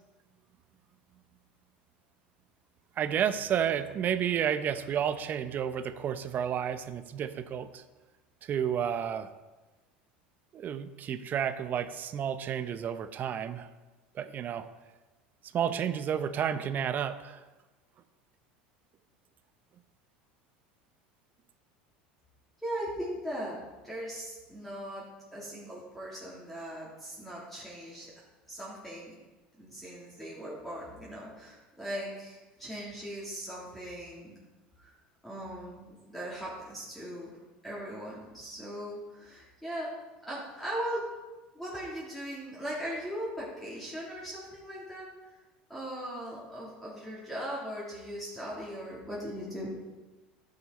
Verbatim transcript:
I guess uh, maybe I guess we all change over the course of our lives, and it's difficult to uh, keep track of like small changes over time. But you know, small changes over time can add up. Yeah, I think that there's not a single person that's not changed something since they were born, you know? Like change is something um that happens to everyone. So yeah, um I will what are you doing? Like are you on vacation or something like that? Uh of, of your job or do you study or what do you do?